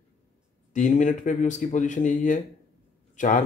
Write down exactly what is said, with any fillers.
तीन मिनट पे भी उसकी पोजीशन यही है, चार